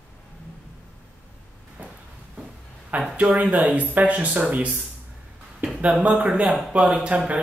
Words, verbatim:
And during the inspection service, the mercury lamp body temperature